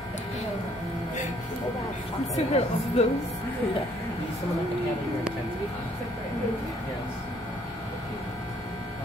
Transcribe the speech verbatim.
Consider of those. Yeah. Need someone that can handle your intensity. Yes.